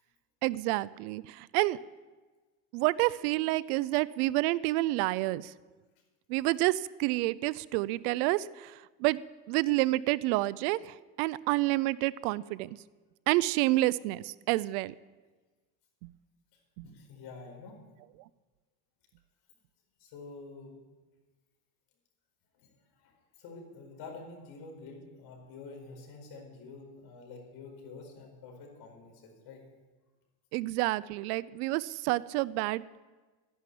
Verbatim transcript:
Exactly. And what I feel like is that we weren't even liars. We were just creative storytellers, but with limited logic and unlimited confidence and shamelessness as well. Yeah, you know. So, so with, without any zero guilt, uh, pure innocence and zero uh, like pure chaos and perfect combinations, right? Exactly. Like we were such a bad